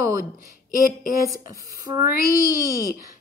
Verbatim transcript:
It is free.